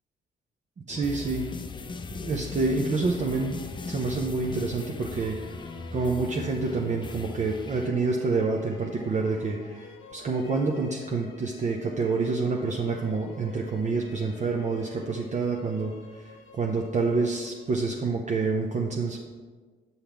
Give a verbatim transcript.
Sí, sí. Este, incluso también se me hace muy interesante porque como mucha gente también como que ha tenido este debate en particular de que pues como cuando con- con- este, categorizas a una persona como entre comillas pues enferma o discapacitada cuando, cuando tal vez pues es como que un consenso.